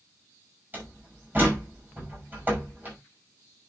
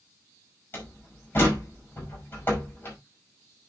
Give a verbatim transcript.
(no speech)